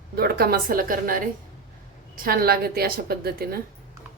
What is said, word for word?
दोडका मसाला करणार आहे, छान लागते अशा पद्धतीनं.